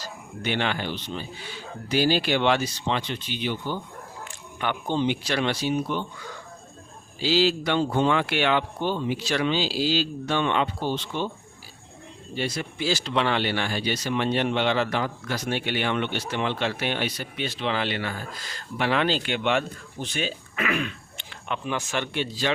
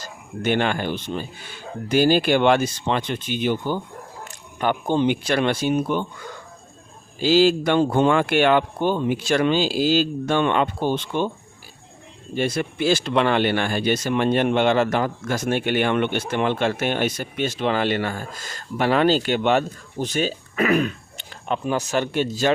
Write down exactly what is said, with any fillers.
देना है। उसमें देने के बाद इस पांचों चीज़ों को आपको मिक्सचर मशीन को एकदम घुमा के आपको मिक्सचर में एकदम आपको उसको जैसे पेस्ट बना लेना है। जैसे मंजन वगैरह दांत घसने के लिए हम लोग इस्तेमाल करते हैं, ऐसे पेस्ट बना लेना है। बनाने के बाद उसे अपना सर के जड़